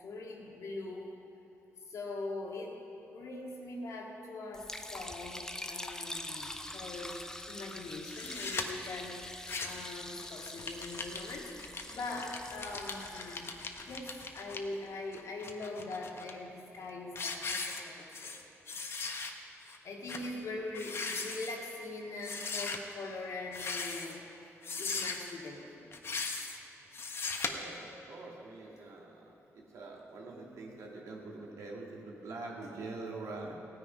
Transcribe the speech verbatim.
fully blue. So it brings me back to a song um, called Imagination. Maybe you can um, possibly know it. But um, yes, I, I, I know that uh, the sky is I think it's very relaxing and for color and it's not needed. It's uh, one of the things that you can put with everything, with black, with yellow, right?